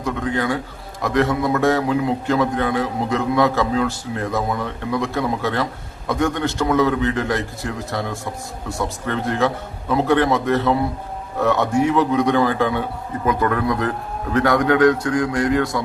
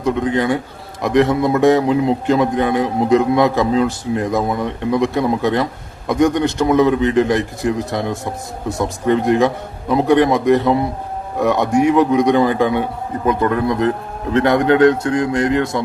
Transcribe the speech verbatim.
തുടരുകയാണ്. അദ്ദേഹം നമ്മുടെ മുൻ മുഖ്യമന്ത്രിയാണ്, മുതിർന്ന കമ്മ്യൂണിസ്റ്റ് നേതാവാണ് എന്നതൊക്കെ നമുക്കറിയാം. അദ്ദേഹത്തിന് ഇഷ്ടമുള്ള ഒരു വീഡിയോ ലൈക്ക് ചെയ്ത് ചാനൽ സബ്സ്ക്രൈബ് ചെയ്യുക. നമുക്കറിയാം അദ്ദേഹം അതീവ ഗുരുതരമായിട്ടാണ് ഇപ്പോൾ തുടരുന്നത്. പിന്നെ അതിന്റെ ഇടയിൽ ചെറിയ നേരിയ